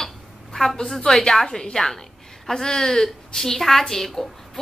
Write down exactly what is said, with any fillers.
它不是最佳选项哎，它是其他结果。